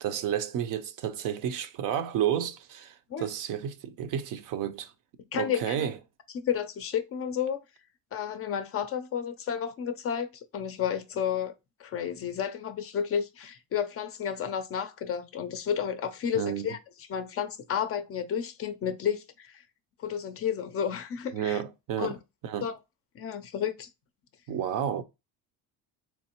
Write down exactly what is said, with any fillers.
Das lässt mich jetzt tatsächlich sprachlos. Das Ja. ist ja richtig, richtig verrückt. Ich kann dir gerne Okay. Artikel dazu schicken und so. Äh, hat mir mein Vater vor so zwei Wochen gezeigt und ich war echt so crazy. Seitdem habe ich wirklich über Pflanzen ganz anders nachgedacht und das wird halt auch vieles erklären. Ähm, Also ich meine, Pflanzen arbeiten ja durchgehend mit Licht, Photosynthese und so. ja, Und ja, ja. schon, ja, verrückt. Wow.